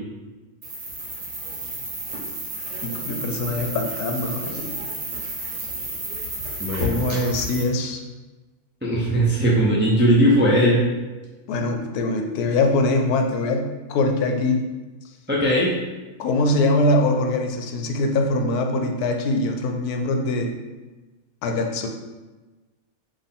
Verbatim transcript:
Mi personaje fantasma. Bueno, sí es. El segundo Jinchuriki fue él. Bueno, te, te voy a poner, Juan, te voy a cortar aquí. Ok. ¿Cómo se llama la organización secreta formada por Itachi y otros miembros de Akatsuki?